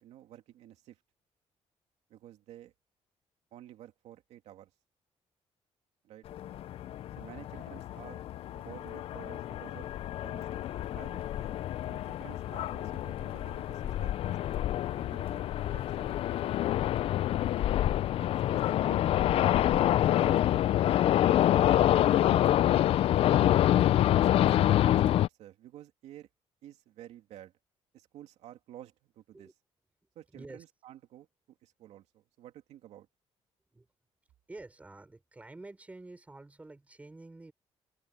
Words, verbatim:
you know working in a shift, because they only work for eight hours, right? So many children are born with biological because air is very bad. Schools are closed due to this. So children Yes. can't go to school also. So what do you think about? Yes, uh, the climate change is also like changing the